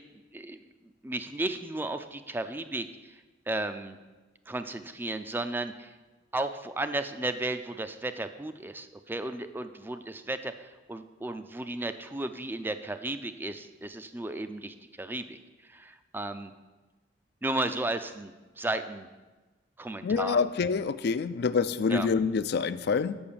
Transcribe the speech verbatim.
äh, mich nicht nur auf die Karibik, ähm, konzentrieren, sondern auch woanders in der Welt, wo das Wetter gut ist, okay? Und und wo das Wetter und und wo die Natur wie in der Karibik ist. Es ist nur eben nicht die Karibik. Ähm, nur mal so als 'n Ja, Seitenkommentar. okay, okay. Na, was würde Ja. dir denn jetzt so einfallen?